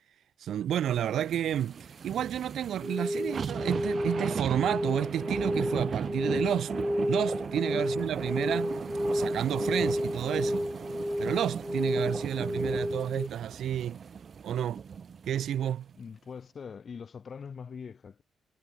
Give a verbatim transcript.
Son, bueno, la verdad que igual yo no tengo la serie, yo- este, este formato o este estilo que fue a partir de Lost. Lost tiene que haber sido la primera, sacando Friends y todo eso. Pero Lost tiene que haber sido la primera de todas estas, así, ¿o no? ¿Qué decís vos? Mm, puede ser. Y Los Sopranos es más vieja.